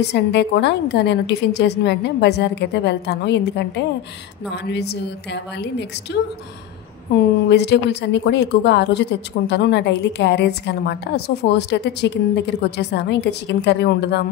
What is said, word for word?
Sunday కూడా ఇంకా నేను టిఫిన్ చేసిన వెంటనే బజార్కి అయితే వెళ్తాను, ఎందుకంటే నాన్ వెజ్ తేవాలి. నెక్స్ట్ వెజిటేబుల్స్ అన్నీ కూడా ఎక్కువగా ఆ రోజు తెచ్చుకుంటాను నా డైలీ క్యారేజ్కి అనమాట. సో ఫస్ట్ అయితే చికెన్ దగ్గరికి వచ్చేసాను, ఇంకా చికెన్ కర్రీ వండుదాము.